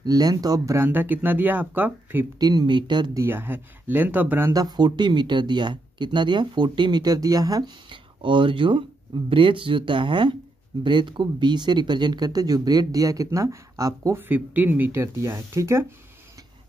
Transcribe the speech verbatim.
Length of बरामदा कितना दिया आपका फिफ्टीन मीटर दिया है। लेंथ ऑफ बरामदा फोर्टी मीटर दिया है। कितना दिया है फोर्टी मीटर दिया है। और जो ब्रेथ जो होता है ब्रेथ को बी से रिप्रेजेंट करते जो ब्रेथ दिया कितना आपको फिफ्टीन मीटर दिया है। ठीक है,